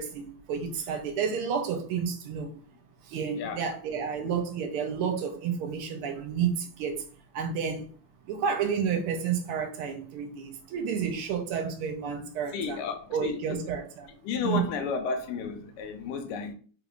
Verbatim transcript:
for you to start there. There's a lot of things to know. Yeah, Yeah. there, there are a lot. Yeah, there are a lot of information that you need to get, and then you can't really know a person's character in three days. Three days is a short time to know a man's See, character uh, or a see, girl's character. you know one thing I love about females, uh, most guys.